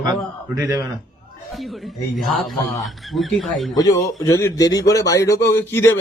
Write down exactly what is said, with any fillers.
রুটি দেবে না, এই ভাত খাই, রুটি খাই। যদি দেরি করে বাড়ি ঢোকে ওকে কি দেবে?